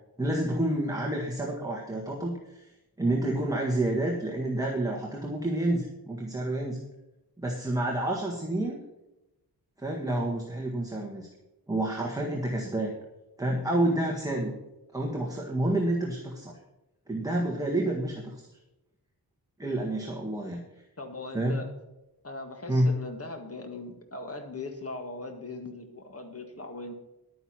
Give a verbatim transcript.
لازم تكون عامل حسابك أو احتياطاتك إن أنت يكون معاك زيادات، لأن الدهب اللي لو حطيته ممكن ينزل، ممكن سعره ينزل. بس بعد عشر سنين فاهم، لا هو مستحيل يكون سعره نزل، هو حرفيا أنت كسبان فاهم، أو الدهب ثابت أو أنت مخسر. المهم إن أنت مش هتخسر في الدهب، غالبا مش هتخسر إلا أن يشاء الله يعني. طب هو فاهم؟ انت، انا بحس ان مم. الذهب يعني اوقات بيطلع واوقات بينزل واوقات بيطلع وين.